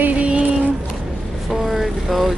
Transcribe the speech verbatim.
Waiting for the boat